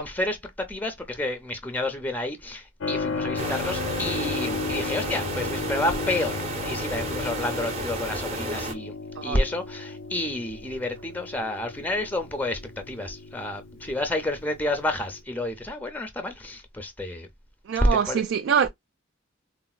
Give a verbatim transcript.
cero expectativas porque es que mis cuñados viven ahí y fuimos a visitarlos y, y dije, hostia, pues me esperaba peor. Y sí, también fuimos a Orlando, lo típico con las sobrinas y, y eso, y, y divertido. O sea, al final es todo un poco de expectativas. O sea, si vas ahí con expectativas bajas y luego dices, ah, bueno, no está mal, pues te... No, te sí, sí, no...